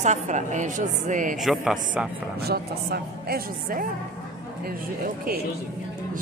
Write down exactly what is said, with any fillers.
Safra, é José. J. Safra, né? J. Safra. É José? É, é o quê?